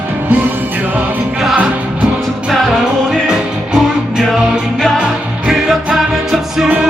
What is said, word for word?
운명인가 모두 따라오는 운명인가 그렇다면 접수